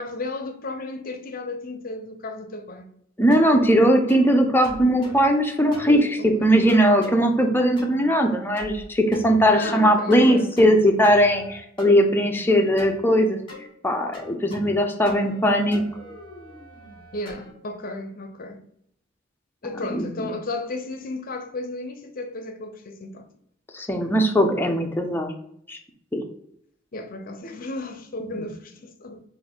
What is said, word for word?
carro dela do que propriamente ter tirado a tinta do carro do teu pai. Não, não, tirou a tinta do carro do meu pai, mas foram riscos. Tipo, imagina, aquilo não foi para dentro de nada, não era justificação de estar a chamar polícias e estarem ali a preencher uh, coisas. Pá, depois a minha idade estava em pânico. Yeah, ok, ok. Pronto, então apesar de ter sido assim um bocado de coisa no início, até depois acabou por ser simpático. Sim, mas fogo, é muito azar. Yeah, por acaso é verdade, fogo, anda frustração.